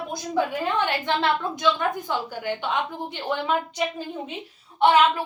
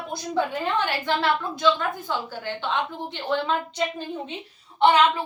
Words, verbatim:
portion पढ़ रहे हैं और एग्जाम में आप लोग ज्योग्राफी सॉल्व कर रहे हैं, तो आप लोगों की ओएमआर चेक नहीं होगी और आप लोग